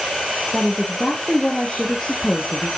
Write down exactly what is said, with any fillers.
That is exactly what I should have supposed of it.